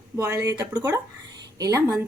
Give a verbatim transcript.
boil అయ్యేటప్పుడు కూడా ఇలా మంచి